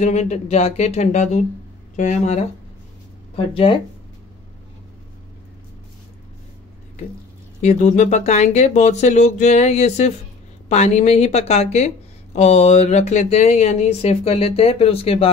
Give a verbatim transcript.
में जाके ठंडा दूध जो है हमारा फट जाए। ठीक है, ये दूध में पकाएंगे। बहुत से लोग जो हैं ये सिर्फ पानी में ही पका के और रख लेते हैं, यानी सेव कर लेते हैं, फिर उसके बाद